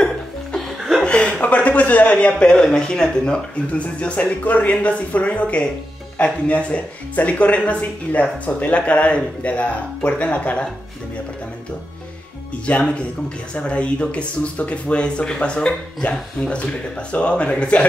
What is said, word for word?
Aparte pues yo ya venía pedo, imagínate, ¿no? Entonces yo salí corriendo así, fue lo único que atiné a hacer. Salí corriendo así y le azoté la cara de, de la puerta en la cara de mi departamento. Y ya me quedé como que ya se habrá ido, qué susto, qué fue eso, qué pasó. Ya, nunca supe qué pasó, me regresé a